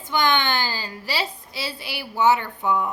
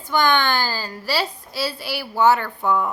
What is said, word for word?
This one, this is a waterfall.